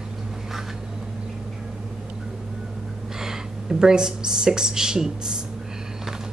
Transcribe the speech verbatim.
It brings six sheets.